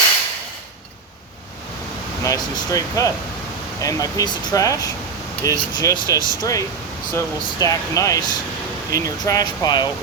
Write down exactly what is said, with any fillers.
Nice and straight cut. And my piece of trash is just as straight, so it will stack nice in your trash pile.